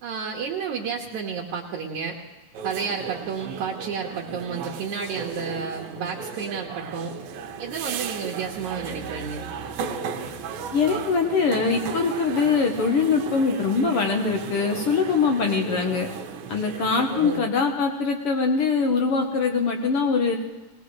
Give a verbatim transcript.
ஆ என்ன வித்தியாசத்த நீங்க பார்க்குறீங்க? கதையா இருக்கட்டும், காட்சியா இருக்கட்டும், அந்த பின்னாடி அந்த பேக் ஸ்க்ரீனா இருக்கட்டும், எத வந்து நீங்க வித்தியாசமா நினைக்கிறீங்க? எனக்கு வந்து இப்ப இருக்கிறது தொழில்நுட்பம் இப்ப ரொம்ப வளர்ந்திருக்கு. சுலபமா பண்ணிடுறாங்க. அந்த கார்ட்டூன் கதாபாத்திரத்த வந்து உருவாக்குறது மட்டும் தான் ஒரு